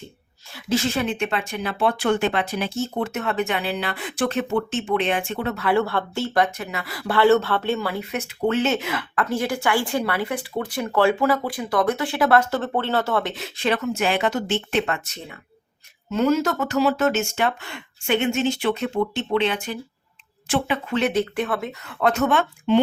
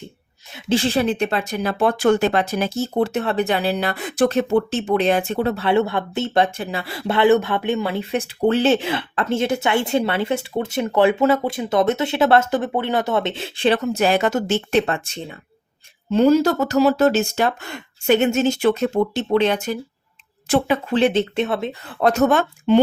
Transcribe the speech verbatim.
ভর্তি। ডিসিশন নিতে পারছেন না, পথ চলতে পারছেন না, কি করতে হবে জানেন না, চোখে পট্টি পড়ে আছে, কোনো ভালো ভাবতেই পারছেন না। ভালো ভাবলে, ম্যানিফেস্ট করলে, আপনি যেটা চাইছেন ম্যানিফেস্ট করছেন, কল্পনা করছেন, তবে তো সেটা বাস্তবে পরিণত হবে, সেরকম জায়গা তো দেখতে পাচ্ছি না। মন তো প্রথমত ডিস্টার্ব, সেকেন্ড জিনিস চোখে পট্টি পড়ে আছেন, চোখটা খুলে দেখতে হবে, অথবা